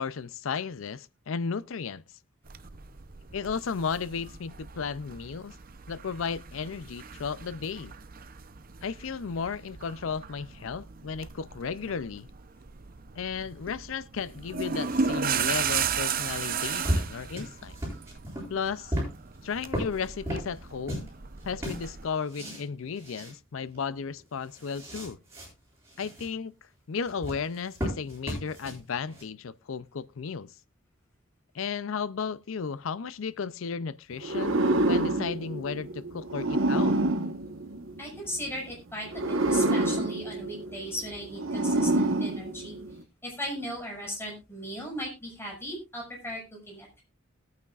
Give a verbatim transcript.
portion sizes, and nutrients. It also motivates me to plan meals that provide energy throughout the day. I feel more in control of my health when I cook regularly, and restaurants can't give you that same level of personalization or insight. Plus, trying new recipes at home helps me discover which ingredients my body responds well to. I think meal awareness is a major advantage of home cooked meals. And how about you? How much do you consider nutrition when deciding whether to cook or eat out? I considered it quite a bit, especially on weekdays when I need consistent energy. If I know a restaurant meal might be heavy, I'll prefer cooking at